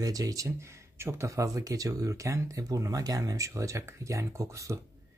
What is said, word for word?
için çok da fazla gece uyurken burnuma gelmemiş olacak. Yani kokusu